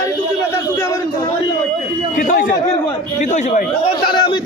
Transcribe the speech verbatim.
কি তো হইছে কি তো হইছে ভাই?